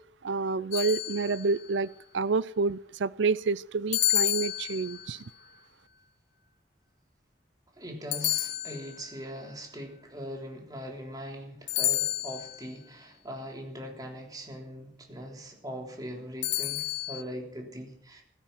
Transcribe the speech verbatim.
uh, vulnerable like our food supplies is to be climate change. It does. It's a stick uh, rem- uh, reminder of the uh, interconnectedness of everything, uh, like the